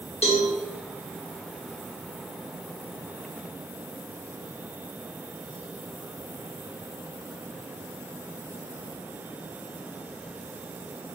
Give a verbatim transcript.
(no speech)